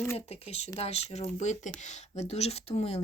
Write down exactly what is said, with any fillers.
таке, що далі робити, ви дуже втомилися.